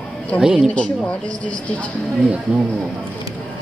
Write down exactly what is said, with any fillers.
Там а я не ночевали помню. Здесь с детьми. Нет, ну...